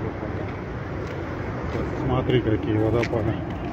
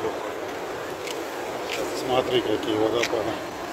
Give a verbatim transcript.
Смотри, какие водопады.